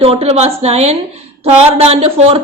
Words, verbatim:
total was nine. Third and fourth